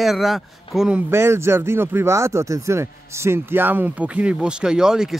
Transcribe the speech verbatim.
con un bel giardino privato. Attenzione, sentiamo un pochino i boscaioli che